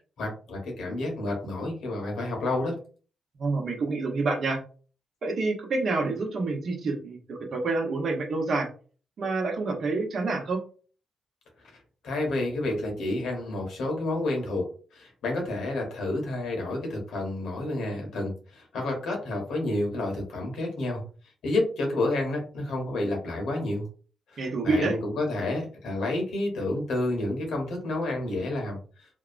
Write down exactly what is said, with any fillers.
hoặc là cái cảm giác mệt mỏi khi mà bạn phải học lâu đó. Ờ, mình cũng nghĩ giống như bạn nha. Vậy thì có cách nào để giúp cho mình duy trì được cái thói quen ăn uống lành mạnh lâu dài mà lại không cảm thấy chán nản không? Thay vì cái việc là chỉ ăn một số cái món quen thuộc, bạn có thể là thử thay đổi cái thực phần mỗi ngày tuần hoặc là kết hợp với nhiều cái loại thực phẩm khác nhau để giúp cho cái bữa ăn á, nó không có bị lặp lại quá nhiều. Nghe thú vị Bạn đấy. cũng có thể là lấy cái ý tưởng từ những cái công thức nấu ăn dễ làm